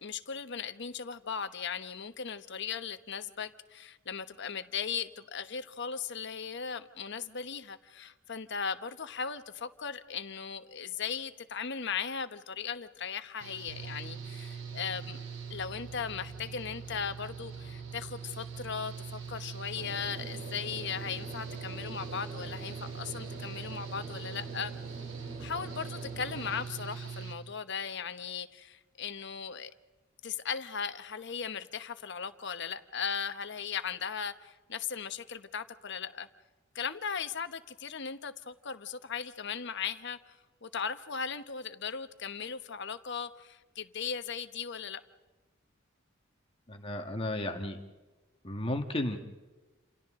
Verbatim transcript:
مش كل البني آدمين شبه بعض، يعني ممكن الطريقة اللي تناسبك لما تبقى متضايق تبقى غير خالص اللي هي مناسبة ليها. فانت برضو حاول تفكر انه ازاي تتعامل معاها بالطريقة اللي تريحها هي. يعني آمم، لو أنت محتاج إن أنت برضه تاخد فترة تفكّر شوية إزاي هينفع تكمّلوا مع بعض والّا هينفع أصلًا تكمّلوا مع بعض والّا لأ، حاول برضه تتكلّم معاها بصراحة في الموضوع ده. يعني إنه تسألها هل هي مرتاحة في العلاقة والّا لأ، هل هي عندها نفس المشاكل بتاعتك والّا لأ. الكلام ده هيساعدك كتير إن أنت تفكّر بصوت عالي كمان معاها، وتعرفوا هل أنتم هتقدروا تكمّلوا في علاقة جدية زي دي والّا لأ. أنا أنا يعني ممكن